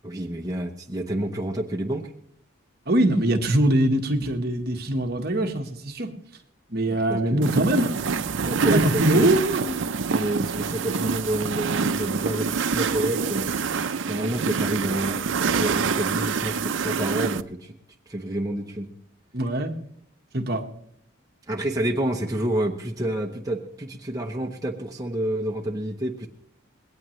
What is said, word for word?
Oui, mais gars, il y a tellement plus rentable que les banques. Ah oui, non, mais il y a toujours des, des trucs, euh, des, des filons à droite à gauche, hein, ça c'est sûr. Mais, Je euh, pense mais que bon, quand même, cinquante mille euros. sur les, sur les cinquante millions de- de- de- d'investissement forex, euh, normalement, tu arrives à dix quinze pour cent par an, donc euh, tu, tu te fais vraiment des thunes. Ouais, je sais pas. Après, ça dépend, c'est toujours euh, plus, t'as- plus, t'as- plus tu te fais d'argent, plus tu as de pourcents de, de rentabilité, plus